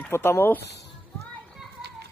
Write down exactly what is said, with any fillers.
hippopotamus.